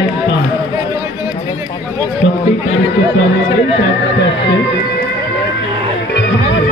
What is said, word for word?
সত্যি তার